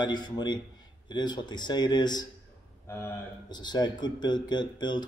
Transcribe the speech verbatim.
Value for money. It is what they say it is. Uh, as I said, good build, good build,